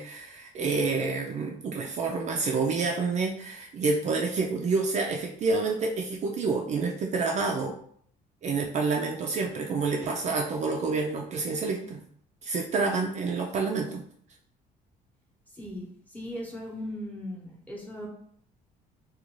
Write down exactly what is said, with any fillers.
eh, reforma, se gobierne y el Poder Ejecutivo sea efectivamente ejecutivo y no esté trabado en el Parlamento siempre, como le pasa a todos los gobiernos presidencialistas, que se traban en los parlamentos. Sí, sí, eso es un... Eso